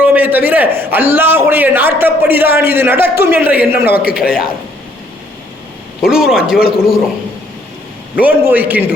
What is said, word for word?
தவிர அல்லாஹ்வுடைய நாட்டப்படிதான் இது நடக்கும் என்ற எண்ணம் நமக்கு கிடையாது. தொழுகிறோம், அஞ்சு வேளை தொழுகிறோம், நோன்பு வைக்கின்றோம்.